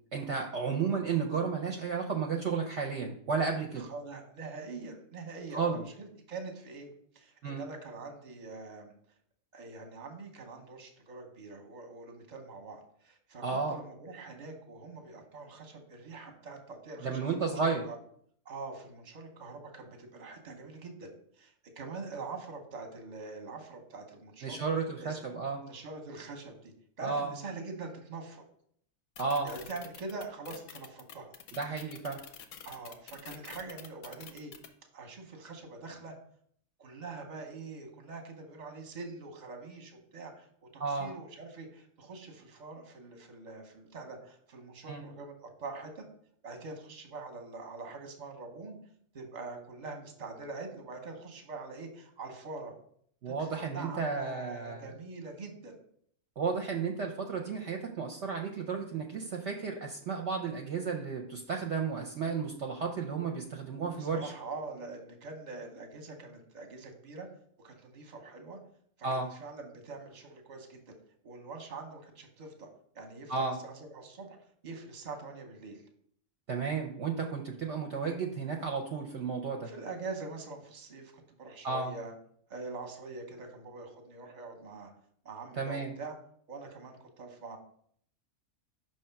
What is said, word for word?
أنت عمومًا النجارة ما لهاش أي علاقة بمجال شغلك حاليًا ولا قبل كده؟ خ نهائيًا، نهائيًا. أنا خالص. مشكلتي كانت في إيه، إن أنا إمم. كان عندي آمم، يعني عمي كان عنده ورشة نجارة كبيرة و والأوميتال مع بعض، فكنت آه. لمّا باروح هناك وهُم بيقطّعوا الخشب، الريحة بتاعة تقطيع ده من الخشب في وأنت المنشار صغير. الك آه، في المنشار الكهربا كانت بتبقى ريحتها جميلة جدًا. كمان العفرة بتاعة ال العفرة بتاعة المنشار، نشارة اس الخشب آه. نشارة الخشب دي، تعرف إن آه. سهلة جدًا تتنفّض. يعني آه. تعمل كده خلاص أنت نفّضتها. ده حقيقي فعلًا. آه، فكانت حاجة جميلة. وبعدين إيه، أشوف الخشبة داخلة كلّها بقى إيه، كلّها كده بيقولوا عليه سِلْ وخرابيش وبتاع وتكسير آه. ومش عارف إيه، تخُش في الفار في ال في ال في البتاع ده، في المنشار تروح إمم. جاية متقطّعة حِتَت، بعد كده تخُش بقى على ال على حاجة اسمها الرابون، تبقى كلّها مستعدلة عِدل، وبعد كده تخُش بقى على إيه، على الفارة، واضح تطلع إن أنت ناعمة جميلة جدًا. واضح إن أنت الفترة دي من حياتك مأثّرة عليك لدرجة إنك لسه فاكر أسماء بعض الأجهزة اللي بتُستخدم وأسماء المصطلحات اللي هم بيستخدموها في الورشة. بصراحة آه، لإن كان الأجهزة كانت أجهزة كبيرة وكانت نضيفة وحلوة، فكانت آه. فعلًا بتعمل شغل كويس جدًا، والورشة عنده ما كانتش بتفضى، يعني يفتح آه. الساعة سبعة الصبح يقفل الساعة تمانية بالليل. تمام، وأنت كنت بتبقى متواجد هناك على طول في الموضوع في ده. الأجازة مثلًا في الصيف كنت باروح آه. شوية، آآ العصرية كده كان بابا ياخدني يروح يقعد مع مع عمي بقى تمام. وبتاع، وأنا كمان كنت أقف مع